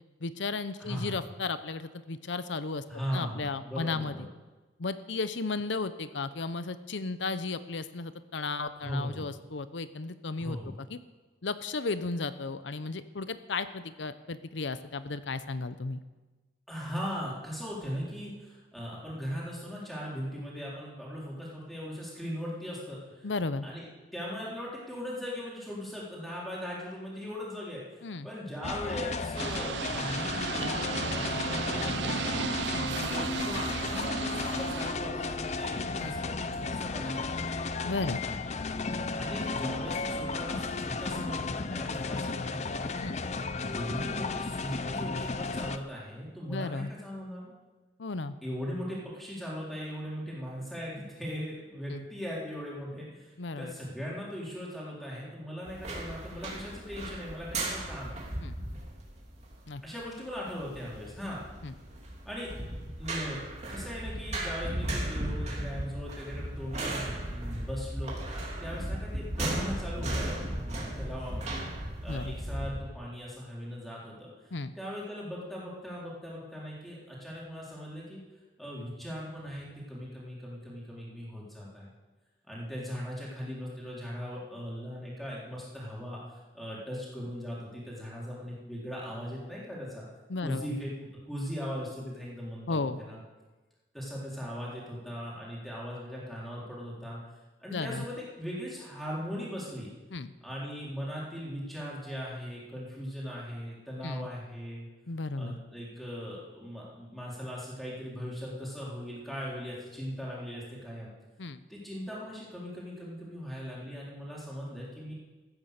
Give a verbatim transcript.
विचारांची जी हां. रफ्तार आपल्याकडे सतत विचार चालू असतात ना हां. आपल्या बरोबर, मनामध्ये. बरोबर. मग ती अशी मंद होते का? किंवा मग असं चिंता जी आपली असते ना सतत तणाव, हो, तणाव जो हो. असतो तो एकंदरीत कमी हो, होतो का? हो. की लक्ष वेधून जातं आणि म्हणजे थोडक्यात काय प्रतिका प्रतिक्रिया असते त्याबद्दल काय सांगाल तुम्ही? हां, कसं होतंय ना, की अ, आपण घरात असतो ना चार भिंतीमध्ये आपण आपलं फोकस फक्त एवढ्याशा स्क्रीनवरती असतं बरोबर. आणि त्यामुळे आपल्याला वाटतं तेवढंच जागा आहे म्हणजे छोटूसं दहा बाय दहा ची रूम म्हणजे एवढंच जागा आहे. हं. पण ज्यावेळेस अ, काही नवीन गोष्टी शिकायला किंवा आपल्याला ते सापड-सापडी आपल्याला कळते, की हे असं बनवलं, ते असं बनवलं. बरं. आणि ज्यावेळेस मी स्वतःला असं छोटंसं बनवलं ना त्यावेळेस असं वाटतं, हं. एवढी मोठी सुंदर वृक्ष चालत आहे, तो मला नाही बरं. का चालवणार? हो ना. एवढे मोठे पक्षी चालवत आहे, एवढे मोठे माणसं आहेत तिथे, हं. व्यक्ती आहेत एवढे मोठे. त्या बरोबर. सगळ्यांना तो ईश्वर चालवत आहे. तर मला नाही का चालवणार, तर मला कशाचं टेन्शन आहे, मला कशाचा ताण आहे? हं. अशा नक्कीच. गोष्टी मला आठवल्या होत्या त्यावेळेस. हां. हं. आणि अ, कसं आहे ना, की ज्यावेळेस मी तिथे गेलो, व्यायामजवळ त्याच्याकडे तोंड करून बसलो, त्यावेळेस नाही का ते पाणी चालू होतं तलावामध्ये. अ, बरं. एकसारखं पाणी असं हवेनं जात होतं. हं. त्यावेळेस त्याला बघता, बघता, बघता, बघता नाही, की अचानक मला समजलं, की अ, विचार पण आहेत ते कमी-कमी, कमी-कमी, कमी-कमी होत जात आहेत. आणि त्या झाडाच्या खाली बसलेलो झाडाला नाही का एक मस्त हवा अ, टच करून जात होती. त्या झाडाचा पण एक वेगळा आवाज येत नाही का त्याचा कुझी बरोबर. इफेक्ट कुझी आवाज असतो तिथे एकदम म्हणतो आपण हो. त्याला. तसा त्याचा आवाज येत होता आणि ते आवाज माझ्या कानावर पडत होता आणि बरं. त्यासोबत एक वेगळीच हार्मोनी बसली हं. आणि मनातील विचार जे आहे, कन्फ्युजन आहे, तणाव हं. आहे, अ, बरोबर. एक अ, मा माणसाला असं काहीतरी भविष्यात कसं होईल, काय होईल याची चिंता लागलेली असते कायम. हं. ती चिंता पण अशी कमी-कमी, कमी-कमी व्हायला लागली आणि मला समजलं, की मी